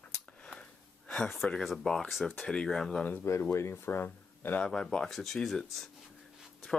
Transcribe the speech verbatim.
Frederick has a box of Teddy Grahams on his bed waiting for him, and I have my box of Cheez-Its.